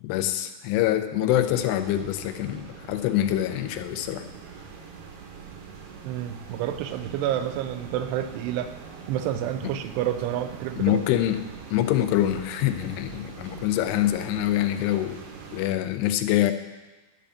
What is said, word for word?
بس هي الموضوع يقتصر على البيض بس، لكن اكتر من كده يعني مش قوي الصراحه. امم ما جربتش قبل كده مثلا تعمل حاجات تقيله، مثلا ساعات تخش تجرب زي ما انا عملت كريب كده؟ ممكن ممكن مكرونه يعني لما اكون زهقان زهقان قوي يعني كده و- وهي نفسي جايه